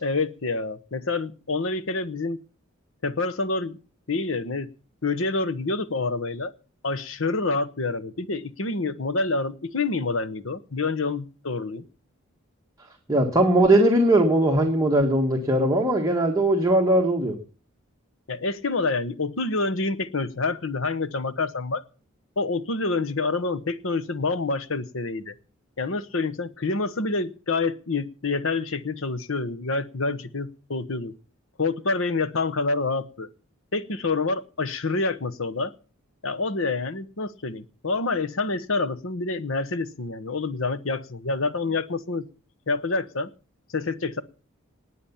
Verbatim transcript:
Evet ya. Mesela onunla bir kere bizim tepe arasına doğru değil de ne, Göce'ye doğru gidiyorduk o arabayla. Aşırı rahat bir araba. Bir de iki bin model araba. iki bin mi model miydi o? Bir önce onu doğrulayayım. Ya tam modelini bilmiyorum onu hangi modelde ondaki araba ama genelde o civarlarda oluyor. Ya eski model yani otuz yıl öncenin teknolojisi. Her türlü hangi açıdan bakarsan bak. O otuz yıl önceki arabanın teknolojisi bambaşka bir seviyeydi. Yani nasıl söyleyeyim sana, kliması bile gayet yeterli bir şekilde çalışıyor. Gayet güzel bir şekilde soğutuyordu. Koltuklar benim yatağım kadar rahattı. Tek bir sorun var, aşırı yakması o da. Ya o da yani nasıl söyleyeyim. Normal hem eski arabasının bir de Mercedes'in yani. O da bir zahmet yaksın. Ya zaten onu yakmasını şey yapacaksan, ses edeceksen